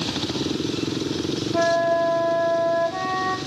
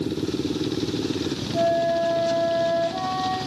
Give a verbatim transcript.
(no speech)